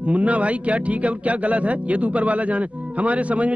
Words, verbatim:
मुन्ना भाई क्या ठीक है और क्या गलत है ये तो ऊपर वाला जाने, हमारे समझ में